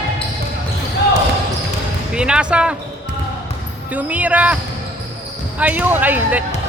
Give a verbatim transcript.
Pinasa. Tumira. Ayun. Ay, hindi.